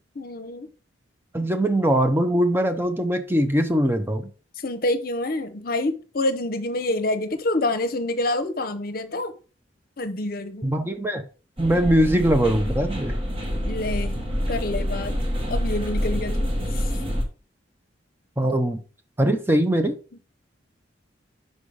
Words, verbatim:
हम्म। अब जब मैं नॉर्मल मूड में रहता हूँ तो मैं केके सुन लेता हूँ। सुनता ही क्यों है भाई, पूरे जिंदगी में यही रह गया कि तेरे को गाने सुनने के अलावा कोई काम नहीं रहता। हद्दी कर दी। बाकी मैं मैं म्यूजिक लवर हूँ, पता है तुझे? ले, कर ले बात। अब ये भी निकल गया तू। हाँ, अरे सही मेरे।